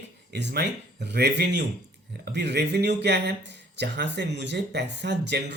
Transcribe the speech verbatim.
Is my revenue. अभी revenue क्या है? जहां से मुझे पैसा जनरेट